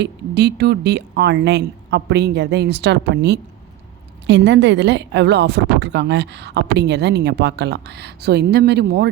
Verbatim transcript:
D to D online அப்படிங்கிறத install பண்ணி எந்தெந்த இதில் எவ்வளோ ஆஃபர் போட்டிருக்காங்க அப்படிங்கிறத நீங்கள் பார்க்கலாம். ஸோ இந்தமாரி மோர்